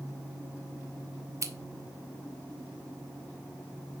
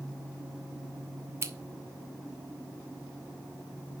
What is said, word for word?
(no speech)